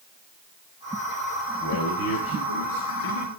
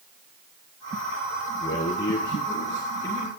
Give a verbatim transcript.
Well, dear pupils,